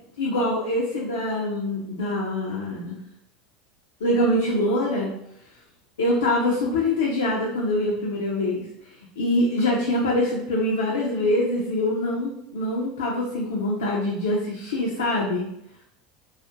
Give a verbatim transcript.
igual esse da, da Legalmente Loura, eu tava super entediada quando eu ia a primeira vez. E já tinha aparecido pra mim várias vezes e eu não, não tava assim com vontade de assistir, sabe?